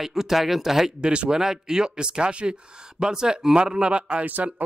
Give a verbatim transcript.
ay u taagan tahay deris wanaag iyo iskaashi balse marnaba aysan